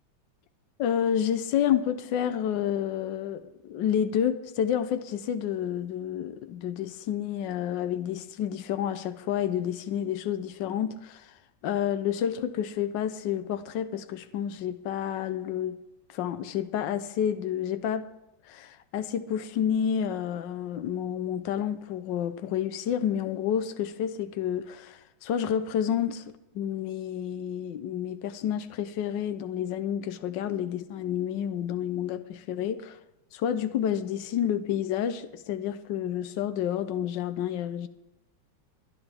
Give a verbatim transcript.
Euh, j'essaie un peu de faire euh, les deux, c'est-à-dire en fait j'essaie de, de, de dessiner euh, avec des styles différents à chaque fois et de dessiner des choses différentes. Euh, le seul truc que je fais pas c'est le portrait parce que je pense que j'ai pas le, enfin j'ai pas assez de, j'ai pas assez peaufiné euh, mon, mon talent pour, euh, pour réussir. Mais en gros, ce que je fais, c'est que soit je représente mes, mes personnages préférés dans les animes que je regarde, les dessins animés ou dans mes mangas préférés, soit du coup, bah, je dessine le paysage, c'est-à-dire que je sors dehors dans le jardin, il y a